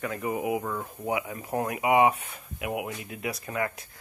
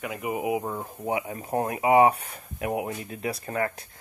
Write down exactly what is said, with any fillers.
Going to go over what I'm pulling off and what we need to disconnect